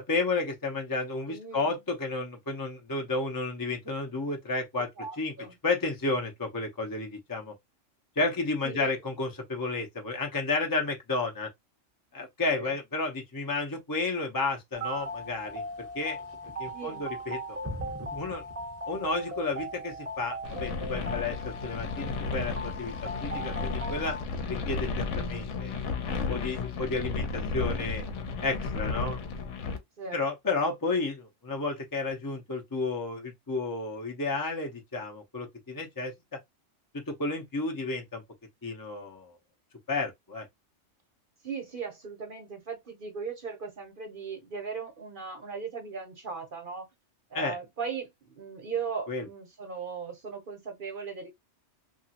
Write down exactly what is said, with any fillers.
Consapevole che stai mangiando un biscotto che non poi non do da uno non diventano due, tre, quattro, cinque. Certo. Ci fai attenzione tu a quelle cose lì, diciamo. Cerchi di Sì. mangiare con consapevolezza, poi anche andare dal McDonald's, eh, okay, vai però dici: "Mi mangio quello e basta", no, magari, perché perché in Sì. fondo, ripeto, uno uno oggi con la vita che si fa, vabbè, tu vai in palestra tutte le mattine, tu fai la tua attività fisica, quindi quella richiede certamente un po' di un po' di alimentazione extra, no, Sì. però però poi una volta che hai raggiunto il tuo il tuo ideale, diciamo, quello che ti necessita, tutto quello in più diventa un pochettino superfluo, eh. Sì, sì, assolutamente. Infatti ti dico, io cerco sempre di di avere u una una dieta bilanciata, no, Eh, ehm, poi, mhmm, io, quello. mhmm, sono sono consapevole del